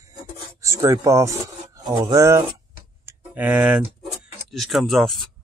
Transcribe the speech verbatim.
scrape off all of that, and just comes off